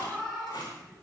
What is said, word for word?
(no speech)